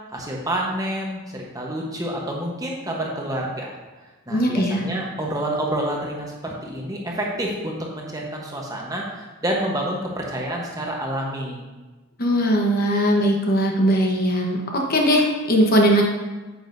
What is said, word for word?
hasil panen, cerita lucu, atau mungkin kabar keluarga. Nah, Banyak ya? biasanya obrolan-obrolan ringan seperti ini efektif untuk mencairkan suasana dan membangun kepercayaan secara alami. Oalah, baiklah kebayang. Oke deh, info dan